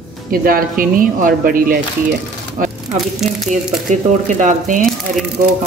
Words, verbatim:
ये दालचीनी और बड़ी इलायची है। और अब इसमें तेज़ पत्ते तोड़ के डालते हैं और इनको